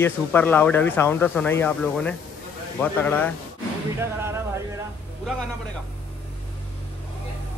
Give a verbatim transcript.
ये super loud है, अभी साउंड तो सुना ही आप लोगों ने, बहुत तगड़ा है। वीडियो करा रहा है भाई मेरा, पूरा गाना पड़ेगा।